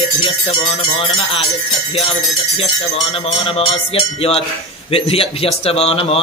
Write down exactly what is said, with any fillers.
धियस्तवो नमो नमः आयुष्यभ्यो विदृतभ्यस्तवो नमो नमोऽस्यभ्यो विद्धियभ्यस्तवो नमो